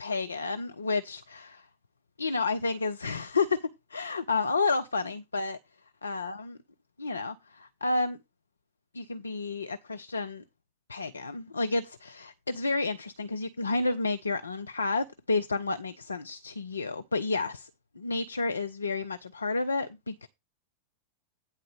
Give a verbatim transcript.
pagan, which, you know, I think is um, a little funny, but, um, you know, um, you can be a Christian pagan. Like, it's, it's very interesting because you can kind of make your own path based on what makes sense to you. But yes, nature is very much a part of it because